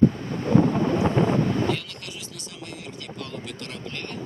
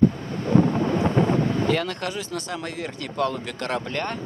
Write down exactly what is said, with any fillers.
Я нахожусь на самой верхней палубе корабля.